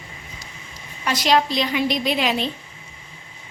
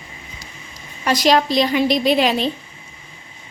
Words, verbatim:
अशी आपली हंडी बिर्याणी